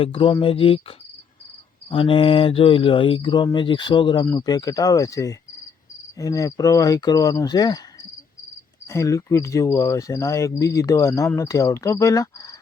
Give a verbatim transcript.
Agro magic અને જોઈ લો agro magic સો ગ્રામનું packet આવે છે, એને પ્રવાહી કરવાનું છે, એ લિક્વિડ જેવું આવે છે. અને આ એક બીજી દવા નામ નથી આવડતો પહેલાં